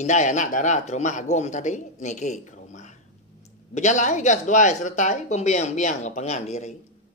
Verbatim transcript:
Indai anak darah rumah agom tadi niki ke rumah. Berjalan gas dua sertai pembiang-biang pengan diri.